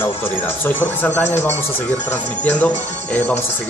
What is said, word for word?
autoridad. Soy Jorge Saldaña y vamos a seguir transmitiendo, eh, vamos a seguir